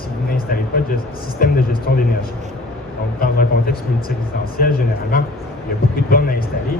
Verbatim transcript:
si vous n'installez pas de système de gestion d'énergie. Donc, dans un contexte multirésidentiel, généralement, il y a beaucoup de bornes à installer.